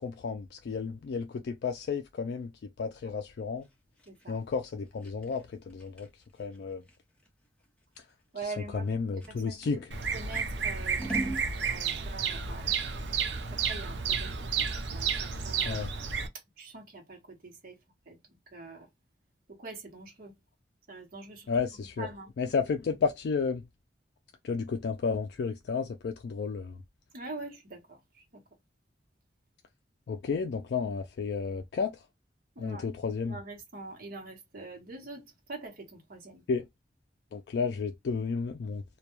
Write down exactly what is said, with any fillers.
comprendre. Parce qu'il y a le, il y a le côté pas safe quand même qui est pas très rassurant. C'est Et ça. encore, ça dépend des endroits. Après, tu as des endroits qui sont quand même, euh, qui Ouais, sont mais quand moi, même euh, les personnes qui touristiques. connaissent, euh, qui sont, euh, après, il y a un problème. Euh, Ouais. Tu sens qu'il n'y a pas le côté safe en fait. Donc, euh, donc ouais, c'est dangereux. Ça reste dangereux, surtout Ouais, pour c'est une sûr. femme. Hein. Mais ça fait peut-être partie euh, tu vois, du côté un peu aventure, et cetera. Ça peut être drôle. euh. Ouais, ouais, je suis d'accord. Je suis d'accord. Ok, donc là, on en a fait euh, quatre. On était Voilà. au Il troisième. en reste, en- il en reste euh, deux autres. Toi, t'as fait ton troisième. Et donc là, je vais te donner mon